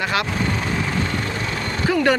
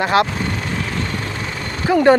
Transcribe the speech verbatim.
นะครับเครื่องเดิน